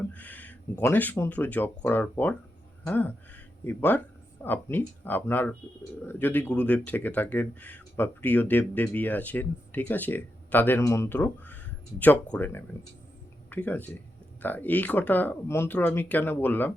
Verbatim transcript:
গণেশ মন্ত্র জপ করার পর হ্যাঁ এবার আপনি আপনার যদি গুরুদেব থেকে থাকেন বা প্রিয় দেব দেবী আছেন, ঠিক আছে, তাদের মন্ত্র জপ করে নেবেন, ঠিক আছে। তা এই কটা মন্ত্র আমি কেন বললাম,